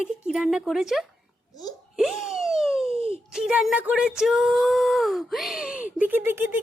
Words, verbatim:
কি রান্না করেছো? কি রান্না করেছো? দেখি দেখি দেখি।